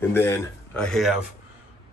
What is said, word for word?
And then I have